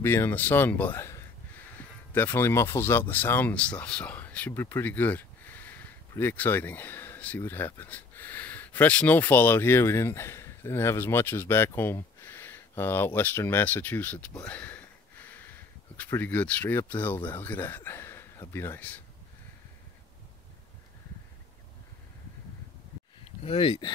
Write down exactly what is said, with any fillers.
being in the sun, but definitely muffles out the sound and stuff, so it should be pretty good. Pretty exciting. See what happens. Fresh snowfall out here. We didn't didn't have as much as back home uh, out western Massachusetts, but looks pretty good straight up the hill there. Look at that. That'd be nice. All right.